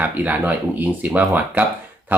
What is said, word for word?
ครับอีหลาน้อยอุ้งอิงสิมาฮอดกับเฒ่า